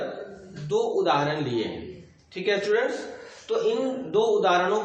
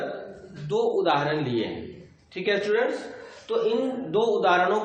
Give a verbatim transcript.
दो उदाहरण लिए हैं, ठीक है स्टूडेंट्स। तो इन दो उदाहरणों